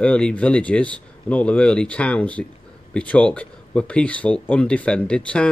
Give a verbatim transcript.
early villages and all the early towns that we took were peaceful, undefended towns.